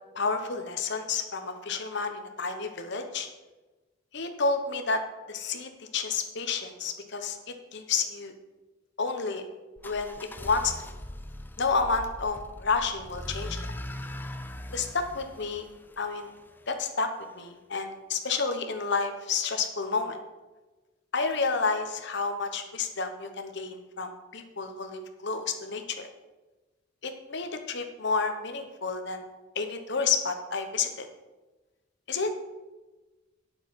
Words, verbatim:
Powerful lessons from a fisherman in a tiny village. He told me that the sea teaches patience because it gives you only when it wants to. No amount of rushing will change that. The stuck with me, I mean, that stuck with me, and especially in life's stressful moment. I realize how much wisdom you can gain from people who live close to nature. It made the trip more meaningful than any tourist spot I visited. Is it